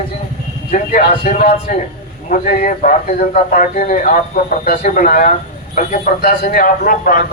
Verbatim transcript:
जिनके आशीर्वाद से मुझे ये भारतीय जनता पार्टी ने आपको प्रत्याशी बनाया, बल्कि प्रत्याशी ने आप लोग